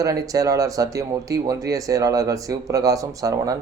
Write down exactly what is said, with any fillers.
அணி செயலாளர் சத்தியமூர்த்தி, ஒன்றிய செயலாளர்கள் சிவபிரகாசம், சரவணன்,